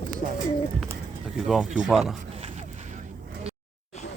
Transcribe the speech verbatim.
Takie gołąbki u pana.